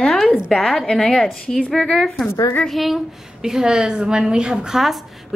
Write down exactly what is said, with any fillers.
And that was bad, and I got a cheeseburger from Burger King because when we have class,